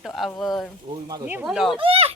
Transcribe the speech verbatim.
to our new vlog.